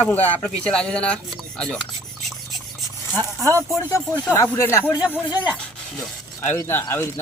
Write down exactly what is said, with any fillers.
આપણે પીછે લાવ્યો છે ને આજો હા હા ફોડશો ફોડશો ના ફૂટે એટલે ફોડશો ફોડશો લે જો આવી રીતના આવી રીતના